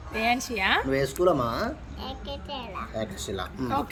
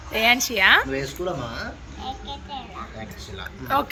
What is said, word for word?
రేయాన్షియా నువ్వు ఏ స్కూల్ అమ్మా? ఓకే